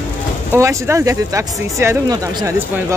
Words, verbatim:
Oh, I should just get a taxi. See, I don't know what I'm saying at this point, but